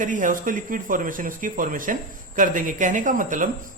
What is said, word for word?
है उसको liquid formation उसकी फॉर्मेशन कर देंगे। कहने का मतलब